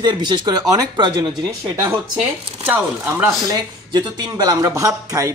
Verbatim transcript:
বিশেষ করে অনেক প্রয়োজনীয় জিনিস, সেটা হচ্ছে চাউল। আমরা আসলে যেহেতু তিন বেলা আমরা ভাত খাই,